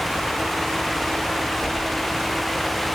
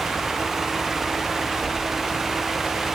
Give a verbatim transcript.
(no speech)